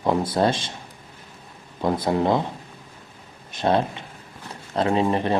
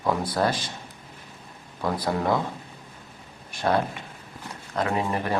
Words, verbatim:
পঞ্চাশ, পঞ্চান্ন, ষাট, আরও নির্ণয় করে